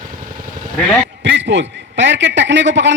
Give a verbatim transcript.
Relax, please pose. पैर के टखने को पकड़ना